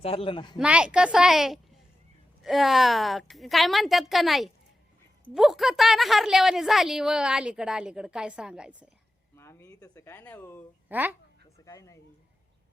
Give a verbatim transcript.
चाललं ना नाही कसं आहे काय म्हणतात का नाही बुकतान हरल्यावानी झाली व अलीकडं अलीकडं काय सांगायचंय मामी तसं काय नाही हो हा तसं काय नाही